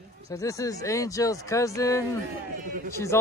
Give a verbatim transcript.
So this is Angel's cousin. She's